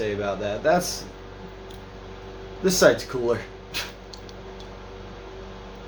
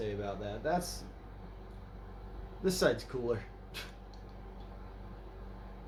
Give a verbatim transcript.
say about that. That's... This site's cooler.